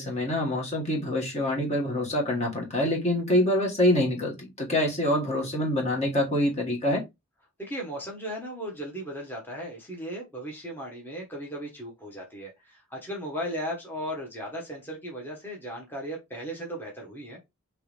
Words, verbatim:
समय ना मौसम की भविष्यवाणी पर भरोसा करना पड़ता है, लेकिन कई बार वह सही नहीं निकलती। तो क्या इसे और भरोसेमंद बनाने का कोई तरीका है? देखिए मौसम जो है ना वो जल्दी बदल जाता है, इसीलिए भविष्यवाणी में कभी कभी चूक हो जाती है। आजकल मोबाइल ऐप्स और ज्यादा सेंसर की वजह से जानकारियां पहले से तो बेहतर हुई हैं।